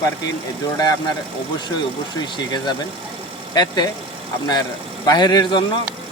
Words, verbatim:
Parking এই জোড়াটা আপনার অবশ্যই অবশ্যই শিখে যাবেন। এতে আপনার বাইরের জন্য